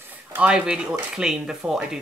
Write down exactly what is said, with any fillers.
I really ought to clean before I do